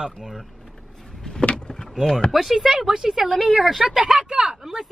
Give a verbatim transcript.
Lauren. Lauren. What'd she say? What'd she say? Let me hear her. Shut the heck up. I'm listening.